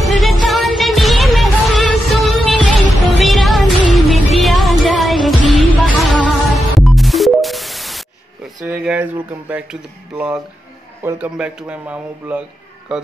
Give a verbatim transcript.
So hey guys, welcome back to the blog. Welcome back to my Mamu blog.